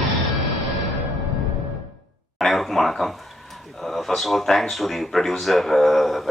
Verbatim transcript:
First of all, thanks to the producer uh,